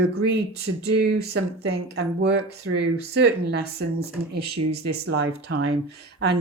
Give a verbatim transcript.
agreed to do something and work through certain lessons and issues this lifetime. And